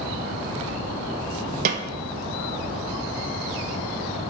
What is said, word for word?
(no speech)